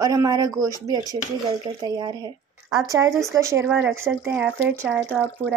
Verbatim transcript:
और हमारा गोश्त भी अच्छे से गल कर तैयार है। आप चाहे तो इसका शेरवा रख सकते हैं या फिर चाहे तो आप पूरा